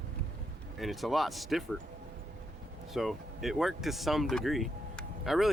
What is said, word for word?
and it's a lot stiffer. So it worked to some degree. I really